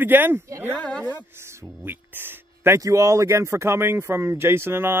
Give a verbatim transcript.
again? Yeah. yeah. Sweet. Thank you all again for coming from Jason and I.